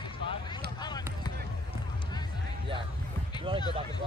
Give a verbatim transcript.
Yeah. You want to go back and